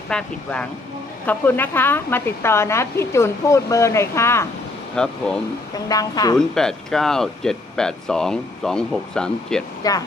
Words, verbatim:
ป้าผิดหวังขอบคุณนะคะมาติดต่อนะพี่จุนพูดเบอร์หน่อยค่ะครับผมดังๆค่ะศูนย์ แปด เก้า เจ็ด แปด สอง สอง หก สาม เจ็ดจ้ะ